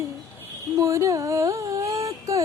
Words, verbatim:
मोरा